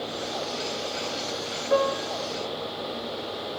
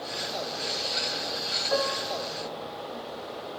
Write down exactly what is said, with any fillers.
(no speech)